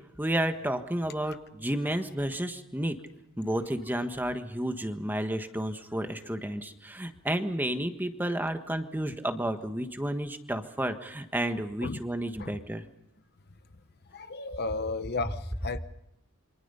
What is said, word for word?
We are talking about G MENS versus NEET. Both exams are huge milestones for students, and many people are confused about which one is tougher and which one is better. Uh, yeah, I